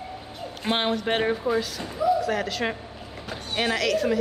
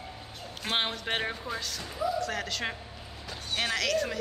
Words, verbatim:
Mine was better, of course, because I had the shrimp. And I ate some of his